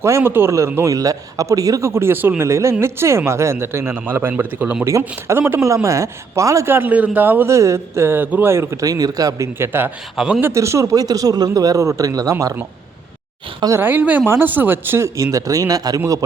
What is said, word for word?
கோயம்புத்தூரில் இருந்தும் இல்லை. அப்படி இருக்கக்கூடிய சூழ்நிலையில் நிச்சயமாக இந்த ட்ரெயினை நம்மளால் பயன்படுத்தி கொள்ள முடியும். அது மட்டும் இல்லாமல் பாலக்காடில் இருந்தாவது குருவாயூருக்கு ட்ரெயின் இருக்கா அப்படின்னு கேட்டால் அவங்க திருச்சூர் போய் திருச்சூர்லேருந்து வேற ஒரு ட்ரெயினில் தான் மாறணும். ஆக ரயில்வே மனசு வச்சு இந்த ட்ரெயினை அறிமுகப்படுத்த